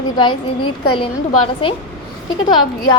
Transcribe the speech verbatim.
Device delete कर लेना दोबारा से, ठीक है। तो आप